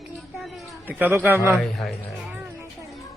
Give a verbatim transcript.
ਤੇ ਕਦੋਂ ਕਰਨਾ? ਹਾਏ ਹਾਏ ਹਾਏ